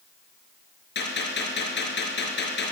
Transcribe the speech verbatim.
(no speech)